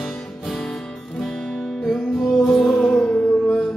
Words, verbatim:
yang boleh